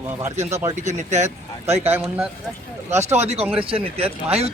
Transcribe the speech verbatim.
भारतीय जनता पार्टीचे नेते आहेत. ताई काय म्हणणार? राष्ट्रवादी काँग्रेसचे नेते आहेत. महायुती